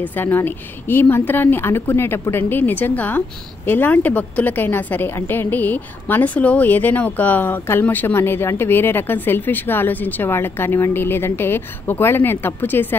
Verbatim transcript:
చేశాను అని. ఈ మంత్రాన్ని అనుకునేటప్పుడు అండి నిజంగా ఎలాంటి భక్తులకైనా సరే అంటే అండి మనసులో ఏదైనా ఒక కల్మషం అనేది అంటే వేరే రకం సెల్ఫిష్గా ఆలోచించే వాళ్ళకి కానివ్వండి, లేదంటే ఒకవేళ నేను తప్పు చేశాను